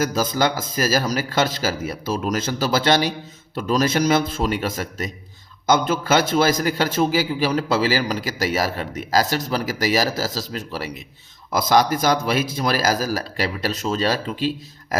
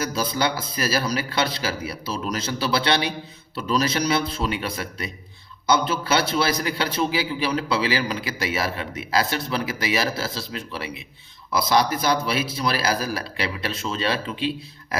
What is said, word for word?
दस लाख अस्सी हज़ार हमने खर्च कर दिया, तो डोनेशन तो बचा नहीं, तो डोनेशन में हम शो नहीं कर सकते। अब जो खर्च हुआ इसलिए खर्च हो गया क्योंकि हमने पवेलियन बन के तैयार कर दी, एसेट्स बन के तैयार है तो एसेट्स में शो करेंगे। और साथ ही साथ वही चीज़ हमारे एज ए कैपिटल शो हो जाएगा क्योंकि